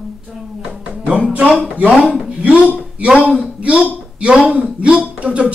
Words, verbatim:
영 점 영육 영육 영육